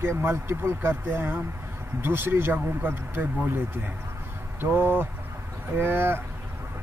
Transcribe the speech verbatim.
के मल्टीपल करते हैं हम दूसरी जगहों का पे बोल लेते हैं। तो